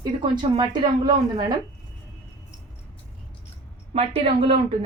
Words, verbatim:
ఇది కొంచెం మట్టి రంగులో ఉంది మేడం, మట్టి రంగులో ఉంటుంది.